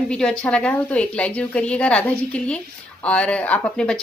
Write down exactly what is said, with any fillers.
video अच्छा लगा हो तो एक लाइक जरूर करिएगा राधा जी के लिए, और आप अपने बच्चे